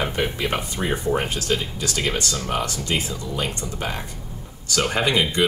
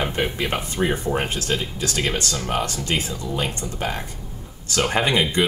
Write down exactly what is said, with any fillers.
have it be about three or four inches to, just to give it some uh, some decent length in the back. So having a good